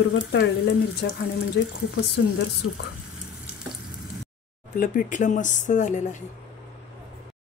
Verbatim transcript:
बरोबर तळलेल्या मिरच्या खाणे म्हणजे खूपच सुंदर सुख. आपलं पिठलं मस्त झालेलं आहे.